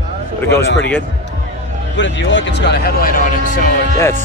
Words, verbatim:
But it goes pretty good. But if you look, it's got a headlight on it, so yeah, it's